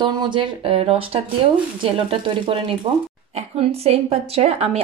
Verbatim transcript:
তরমুজের রসটা দিয়েও জেলোটা তৈরি করে নিব। এখন সেম পাত্রে আমি